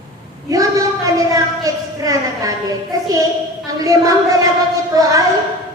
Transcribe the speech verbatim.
Yun yung kanilang extra na gamit. Kasi ang limang dalawang ito ay